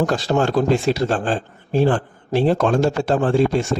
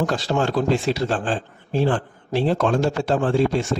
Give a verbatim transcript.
கஷ்டமாக இருக்குன்னு பேசிகிட்டு இருக்காங்க. மீனா, நீங்கள் குழந்தை பெற்ற மாதிரி பேசுகிறீங்க.